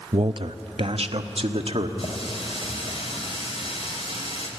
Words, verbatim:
Walter dashed up to the turret.